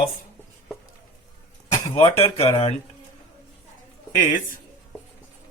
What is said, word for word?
of water current is